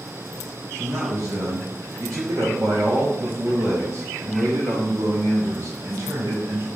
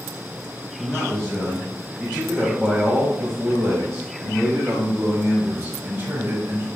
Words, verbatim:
She knows that. He took it up by all the four legs and laid it on the glowing embers and turned it into